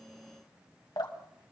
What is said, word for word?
(no speech)